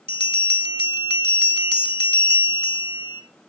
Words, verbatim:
(no speech)